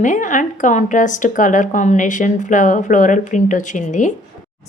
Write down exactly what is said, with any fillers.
And contrast colour combination flower floral print వచ్చింది.